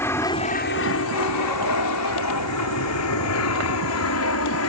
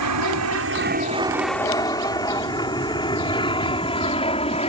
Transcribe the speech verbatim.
(no speech)